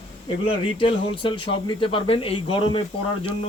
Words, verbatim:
এগুলা retail wholesale সব নিতে পারবেন। এই গরমে পরার জন্য